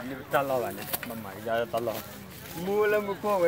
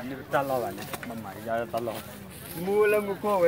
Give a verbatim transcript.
你不站老板的，那买个家站老，木了木过。